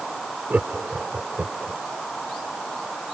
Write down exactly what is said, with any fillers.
(no speech)